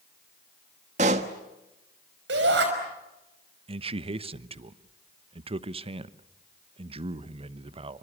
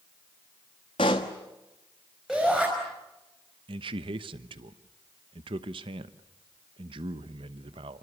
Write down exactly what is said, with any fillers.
And she hastened to him, and took his hand, and drew him into the palace.